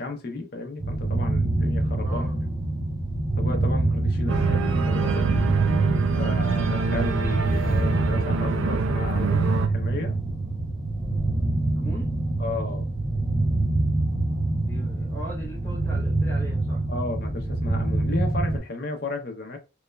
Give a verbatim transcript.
امس دي فاهمني، فانت طبعا الدنيا خربانه. ابويا طبعا ما رضيش يدخل المدرسه، فدخله المدرسه الخاصه الحلميه. اه دي اه دي اللي انت قلت على قلت لي عليها صح؟ اه مدرسه اسمها امون، ليها فرع في الحلميه وفرع في الزمالك.